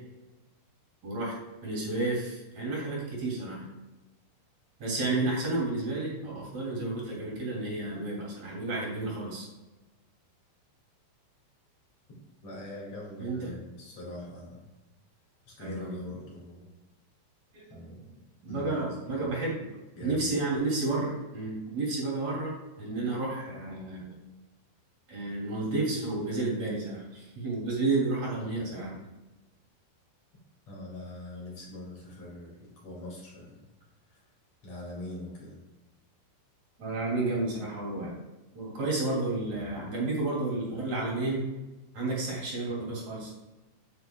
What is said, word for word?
ورحت بني سويف، يعني رحت اماكن كتير صراحه. بس يعني من احسنهم بالنسبه لي او افضلهم زي ما قلت لك قبل كده ان هي نويبع. صراحه نويبع عجبتني خالص. لا هي جامدة انت الصراحة. اسكندرية ايوه برضو يعني من بقى بقى بحب. نفسي جامد. يعني نفسي بره مم. نفسي بقى بره ان انا اروح آه، آه، المالديفز وجزيره بالي صراحه. بس دي نروح على اغنياء صراحه. أنا نفسي برضه أسافر جوا مصر العالمين وكده. العالمين جامد صراحه هو. وكويس برضه ال- جنبيكوا برضه غير العالمين. عندك الساحل الشمالي برضه كويس خالص.